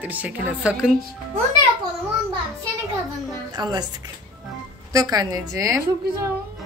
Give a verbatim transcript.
bir şekilde sakın. Bunu da yapalım, onu da. Senin kadınla. Anlaştık. Dök anneciğim. Çok güzel.